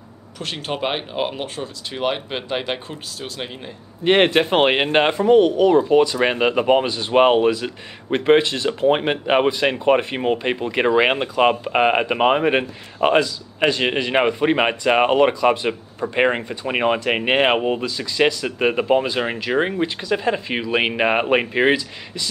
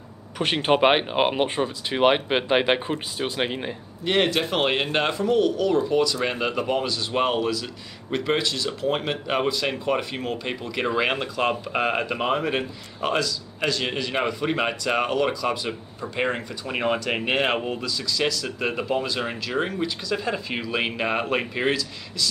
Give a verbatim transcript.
pushing top eight. I'm not sure if it's too late, but they, they could still sneak in there. Yeah, definitely. And uh, from all, all reports around the, the Bombers as well, is that with Birch's appointment, uh, we've seen quite a few more people get around the club uh, at the moment. And uh, as as you, as you know with Footy Mates, uh, a lot of clubs are preparing for twenty nineteen now. Well, the success that the, the Bombers are enduring, which because they've had a few lean uh, lean periods,